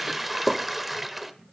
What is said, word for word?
(no speech)